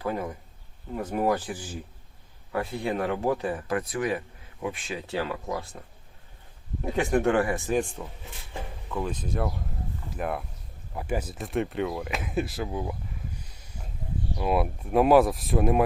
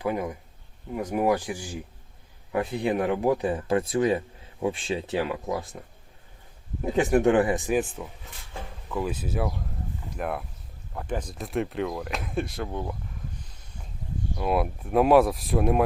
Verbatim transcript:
Поняли? Ну, змивач ржі. Офігенно працює, працює. Взагалі тема класна. Якесь недороге средство. Колись взяв для, опять же, для той приори, що було. От, намазав, все, немає.